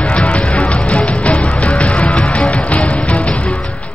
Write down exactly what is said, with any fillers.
(no speech)